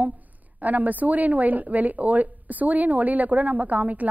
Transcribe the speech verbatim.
நம்ம சூரியன் வெளி சூரியன் ஒளியில கூட நம்ம காமிக்கலாம்.